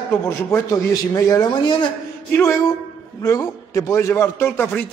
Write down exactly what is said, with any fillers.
Por supuesto, diez y media de la mañana, y luego, luego te podés llevar torta frita.